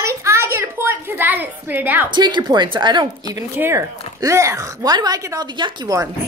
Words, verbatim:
That means I get a point because I didn't spit it out. Take your points. I don't even care. Ugh. Why do I get all the yucky ones?